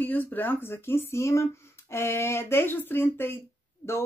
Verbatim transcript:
fios brancos aqui em cima, é, desde os trinta e dois